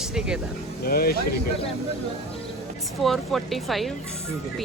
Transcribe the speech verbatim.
Shri Kedar. Jai Shri Kedar. It's four forty-five p